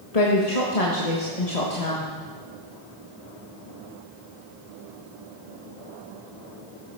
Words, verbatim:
both chopped anchovies and chopped ham.